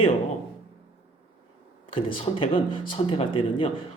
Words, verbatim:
해요. 근데 선택은 선택할 때는요.